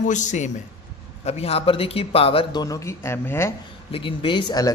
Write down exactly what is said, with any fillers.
वो सेम है। अब यहाँ पर देखिए पावर दोनों की m है लेकिन बेस अलग